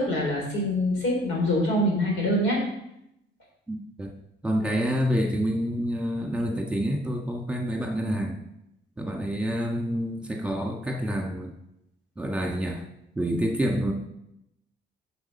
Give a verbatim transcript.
là là xin sếp đóng dấu cho mình hai cái đơn nhá. Được. Còn cái à, về chứng minh à, năng lực tài chính ấy, tôi có quen mấy bạn ngân hàng, các bạn ấy um, sẽ có cách làm gọi là gì nhỉ, gửi tiết kiệm